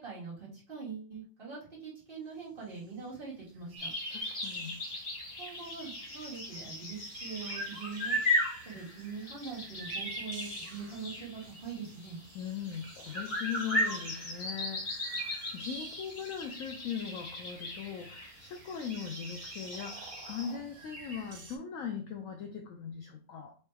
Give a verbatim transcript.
外の価値観や科学的知見の変化で見直されてきました。今後は能力や自立性を基準に個別に判断する方法へ進む可能性が高いですね。うん、個別になるんですね。人口バランスっていうのが変わると、社会の持続性や安全性にはどんな影響が出てくるんでしょうか。